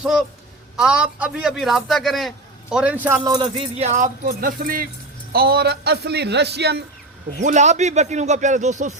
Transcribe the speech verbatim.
सो आप अभी अभी राब्ता करें और इंशाअल्लाह अज़ीज़ ये आपको नस्ली और असली रशियन गुलाबी बकरियों का प्यारे दोस्तों